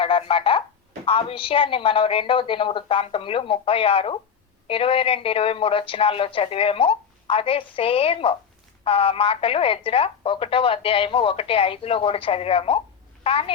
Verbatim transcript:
అనమాట. ఆ విషయాన్ని మనం రెండవ దిన వృత్తాంతములు ముప్పై ఆరు ఇరవై రెండు ఇరవై మూడు వచనాల్లో చదివాము. అదే సేమ్ మాటలు ఎజ్రా ఒకటవ అధ్యాయము ఒకటి ఐదులో కూడా చదివాము. కానీ